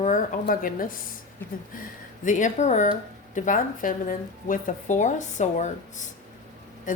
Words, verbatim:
Oh my goodness. The Emperor, Divine Feminine with the Four of Swords.